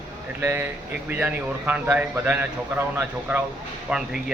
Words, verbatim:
એટલે એકબીજાની ઓળખાણ થાય, બધાના છોકરાઓના છોકરાઓ પણ થઈ ગયા.